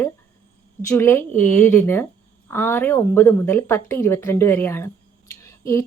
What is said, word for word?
July ഏഴിന് ആറ് ഒമ്പത് മുതൽ പത്ത് ഇരുപത്തിരണ്ട് വരെയാണ്. ഈ